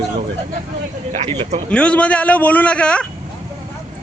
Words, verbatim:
News मध्ये आलं बोलू नका.